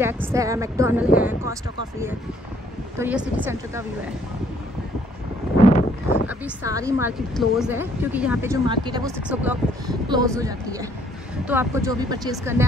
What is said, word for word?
Tax है, McDonald है, Costa coffee है। तो ये सिटी सेंटर का व्यू है। अभी सारी मार्केट क्लोज है क्योंकि यहाँ पे जो मार्केट है वो सिक्स ओ क्लॉक क्लोज हो जाती है। तो आपको जो भी परचेज़ करना है